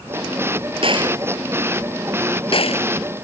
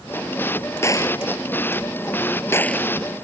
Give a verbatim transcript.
(no speech)